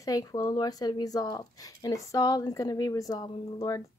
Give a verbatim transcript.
thankful. The Lord said resolve, and it's solved. It's going to be resolved when the Lord